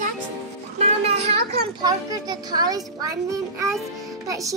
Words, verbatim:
Mama, how come Parker the Tallest won us, but she